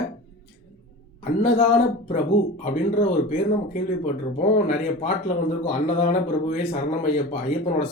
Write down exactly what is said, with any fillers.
அன்னதான பிரபு அப்படின்ற ஒரு பேர் நம்ம கேள்விப்பட்டிருப்போம், நிறைய பாட்டில் வந்திருக்கும். அன்னதான பிரபுவே சரணம் ஐயப்பா, ஐயப்பனோட